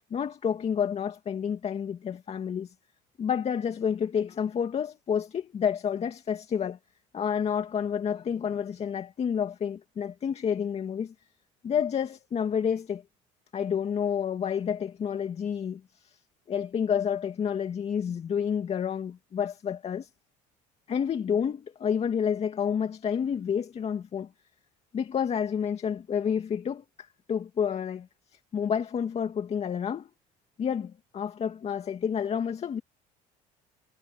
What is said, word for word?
not talking or not spending time with their families, but they're just going to take some photos, post it, that's all. That's festival. Uh, not conver- nothing conversation, nothing laughing, nothing sharing memories. They're just nowadays tech. I don't know why the technology helping us or technology is doing wrong worse with us, and we don't even realize like how much time we wasted on phone. Because as you mentioned, maybe if we took to uh, like mobile phone for putting alarm, we are after uh, setting alarm also,